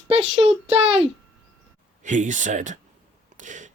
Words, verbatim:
special day," he said.